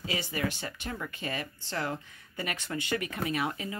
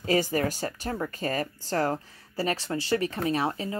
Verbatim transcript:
is their September kit. So the next one should be coming out in November.